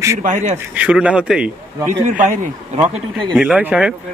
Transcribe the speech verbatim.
পৃথিবীর বাইরে আছে, শুরু না হতেই পৃথিবীর বাইরে রকেট উঠে গেছে। নিলয় সাহেব